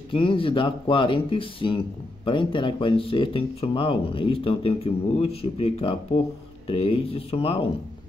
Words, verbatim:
quinze dá quarenta e cinco. Para integrar quarenta e seis tem que somar um. É isso? Então eu tenho que multiplicar por três e somar um.